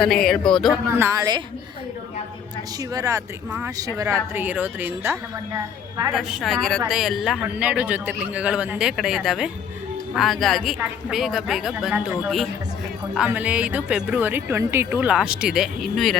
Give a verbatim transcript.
ಅಂತಾನೆ ಹೇಳ್ಬೋದು. ನಾಳೆ ಶಿವರಾತ್ರಿ, ಮಹಾಶಿವರಾತ್ರಿ ಇರೋದ್ರಿಂದ ರಶ್ ಆಗಿರುತ್ತೆ. ಎಲ್ಲ ಹನ್ನೆರಡು ಜ್ಯೋತಿರ್ಲಿಂಗಗಳು ಒಂದೇ ಕಡೆ ಇದ್ದಾವೆ. ಹಾಗಾಗಿ ಬೇಗ ಬೇಗ ಬಂದು ಹೋಗಿ. ಆಮೇಲೆ ಇದು ಫೆಬ್ರವರಿ ಟ್ವೆಂಟಿ ಟೂ ಲಾಸ್ಟ್ ಇದೆ, ಇನ್ನೂ ಇರುತ್ತೆ.